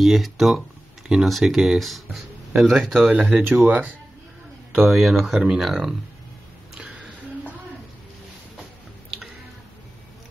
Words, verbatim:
Y esto que no sé qué es. El resto de las lechugas todavía no germinaron.